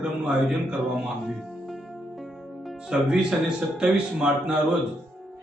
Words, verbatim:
કાર્યક્રમનું આયોજન કરવામાં આવ્યું. છવ્વીસ અને સત્યાવીસ માર્ચના રોજ